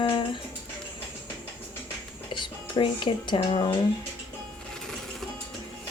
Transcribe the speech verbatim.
Uh, just break it down.